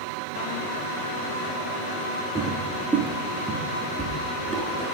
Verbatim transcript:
(no speech)